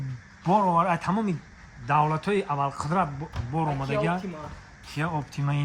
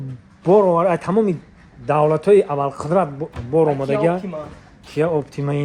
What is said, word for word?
бор овар ай тамоми давлатҳои аввалқудрат бор омадагия Kia Optima